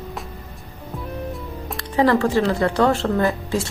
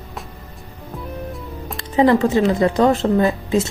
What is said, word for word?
Це нам потрібно для того, щоб ми після